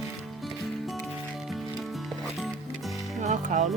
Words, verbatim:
เอาเขา